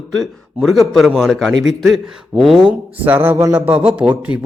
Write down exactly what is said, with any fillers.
முருகப்பெருமானுக்கு அணிவித்து ஓம் சரவணபவ போற்றி